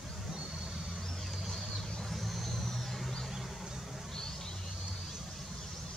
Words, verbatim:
(no speech)